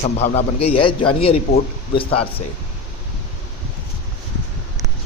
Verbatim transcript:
संभावना बन गई है। जानिए रिपोर्ट विस्तार से।